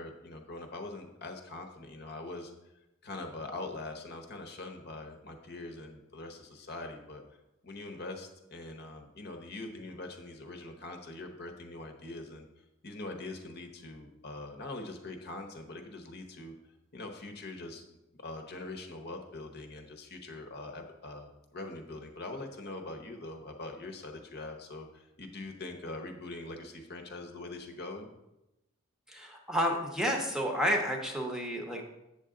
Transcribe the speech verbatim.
you know, growing up, I wasn't as confident. You know, I was kind of an outlast, and I was kind of shunned by my peers and the rest of society. But when you invest in, uh, you know, the youth, and you invest in these original content, you're birthing new ideas, and these new ideas can lead to uh, not only just great content, but it could just lead to, you know, future just uh, generational wealth building and just future uh, ep- uh, revenue building. But I would like to know about you, though, about your side that you have. So you do think uh, rebooting legacy franchises is the way they should go? Um, yes, so I actually like